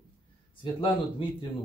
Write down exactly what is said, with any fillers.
Светлану Дмитриевну